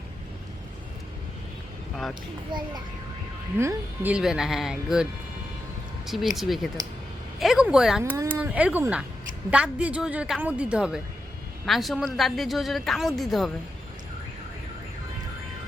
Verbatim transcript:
হুম গিলবে না, হ্যাঁ গুড। চিবিয়ে চিবিয়ে খেতে হবে, এরকম করে এরকম না, দাঁত দিয়ে জোরে জোরে কামড় দিতে হবে, মাংসের মধ্যে দাঁত দিয়ে জোরে জোরে কামড় দিতে হবে।